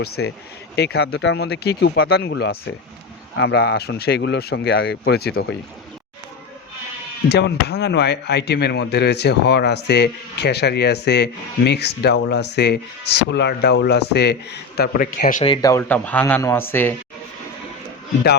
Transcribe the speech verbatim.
করছে এই খাদ্যটার মধ্যে কি কি উপাদানগুলো আছে আমরা আসুন সেইগুলোর সঙ্গে আগে পরিচিত হই। যেমন ভাঙানো আইটেমের মধ্যে রয়েছে হর আছে, খেসারি আছে, মিক্সড ডাউল আছে, সোলার ডাউল আছে, তারপরে খেসারির ডাউলটা ভাঙানো আছে,